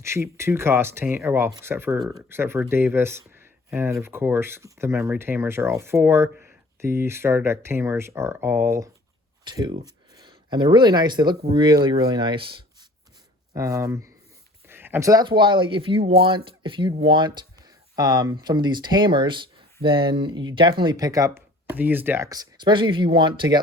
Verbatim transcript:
cheap two-cost tame, or well, except for except for Davis, and of course the memory tamers are all four. The starter deck tamers are all two, and they're really nice. They look really really nice, um, and so that's why, like, if you want if you'd want um, some of these tamers, then you definitely pick up these decks, especially if you want to get